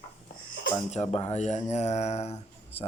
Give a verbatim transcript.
Panca bahayanya